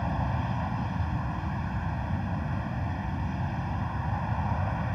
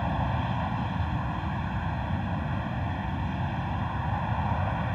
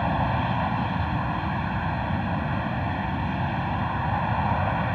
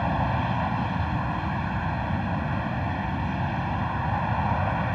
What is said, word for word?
(no speech)